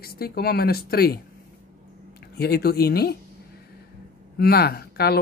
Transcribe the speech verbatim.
X T, minus tiga, yaitu ini. Nah, kalau